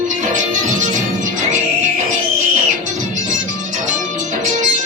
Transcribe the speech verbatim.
(no speech)